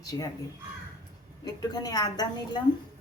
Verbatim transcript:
আগে একটুখানি আদা নিলাম,